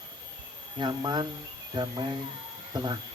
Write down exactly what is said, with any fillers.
nyaman, damai, tenang.